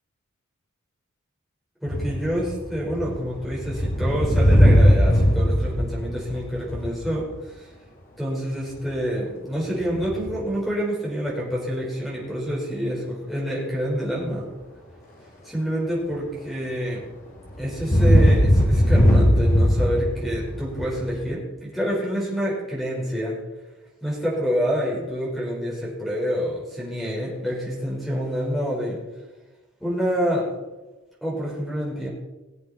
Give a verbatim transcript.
Porque yo, este, bueno, como tú dices, si todo sale de la gravedad, si todos nuestros pensamientos tienen que ver con eso, entonces, este, no sería, no, no- nunca habríamos tenido la capacidad de elección y por eso decidí eso, el de creer en el alma. Simplemente porque es ese, es, es calmante, ¿no? Saber que tú puedes elegir. Y claro, al final es una creencia, no está probada y dudo que algún día se pruebe o se niegue la existencia de un alma o de una, o por ejemplo, una entidad.